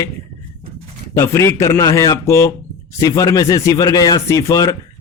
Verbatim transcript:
तफरीक करना है आपको। सिफर में से सिफर गया, सिफर